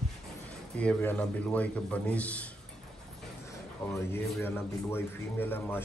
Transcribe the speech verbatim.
ये भी है ना बिलवाई के बनीस और ये भी है ना बिलवाई फीमेल है।